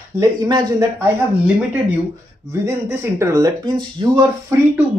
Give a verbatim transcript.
Let imagine that I have limited you within this interval. That means you are free to